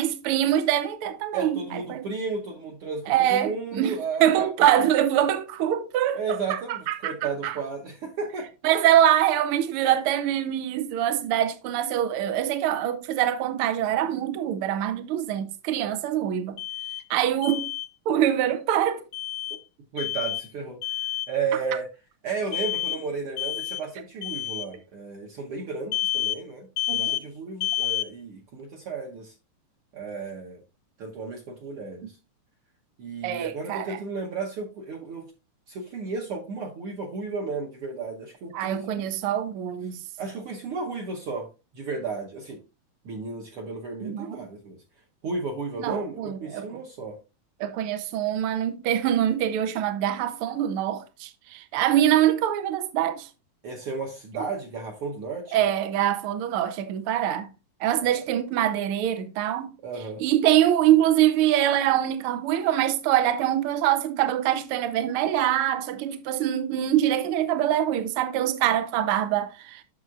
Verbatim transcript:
Os primos devem ter também. É, todo mundo Aí, primo, todo mundo transa com é... todo mundo. Aí... O padre levou a culpa. É, exatamente, coitado do padre. Mas é lá, realmente virou até meme isso. Uma cidade que nasceu... Eu, eu sei que eu, eu fizeram a contagem, ela era muito ruiva, era mais de duzentas crianças ruivas. Aí o, o ruivo era o padre. Coitado, se ferrou. É... É, eu lembro quando eu morei na Irlanda, tinha bastante ruivo lá. É, eles são bem brancos também, né? Tem bastante ruivo é, e, e com muitas sardas. É, tanto homens quanto mulheres. E é, agora cara. eu tô tentando lembrar se eu, eu, eu, se eu conheço alguma ruiva, ruiva mesmo, de verdade. Acho que eu conheço, ah, eu conheço alguns. Acho que eu conheci uma ruiva só, de verdade. Assim, meninas de cabelo vermelho tem várias, mas ruiva, ruiva não, não eu conheci eu, uma só. Eu conheço uma no interior, no interior chamada Garrafão do Norte. A minha é a única ruiva da cidade. Essa é uma cidade, Garrafão do Norte? É, Garrafão do Norte, aqui no Pará. É uma cidade que tem muito madeireiro e tal. Uhum. E tem o, inclusive, ela é a única ruiva, mas se tu olhar, tem um pessoal assim com cabelo castanho avermelhado, só que, tipo assim, não, não diria que aquele cabelo é ruivo, sabe? Tem uns caras com a barba